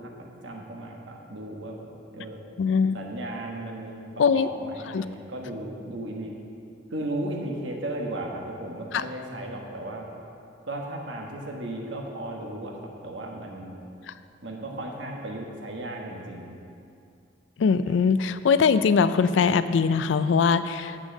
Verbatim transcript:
ถ้าแบบจ้างเข้ามาแบบดูว่าเอออืมสัญญาณมันปพวกนี้ระกอบไหมอะไรเงี้ยก็ดูดูอินดิคือรู้อินดิเคเตอร์ดีกว่าที่ผมก็ไม่ได้ค่ะใช้หรอกแต่ว่าก็ถ้าตามทฤษฎีก็พอรู้อะครับแต่ว่ามันมันก็ค่อนข้างประยุกต์ใช้ยากจริงอืมอืมโอ้ยแต่จริงๆแบบคุณแฟร์แอบดีนะคะเพราะว่า